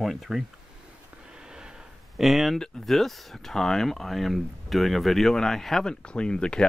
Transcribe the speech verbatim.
point three. And this time I am doing a video and I haven't cleaned the cat